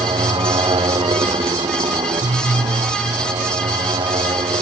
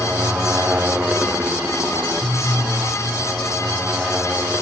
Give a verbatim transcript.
(no speech)